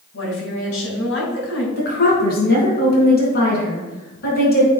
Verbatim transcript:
What if your aunt shouldn't like the kind? The Croppers never openly defied her, but they did